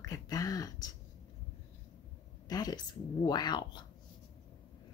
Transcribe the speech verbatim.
Look at that. That is wow.